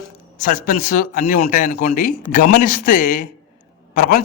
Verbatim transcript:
Suspense అన్నీ ఉంటాయనుకోండి. గమనిస్తే ప్రపంచ